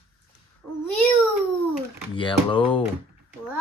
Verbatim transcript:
Blue. Yellow.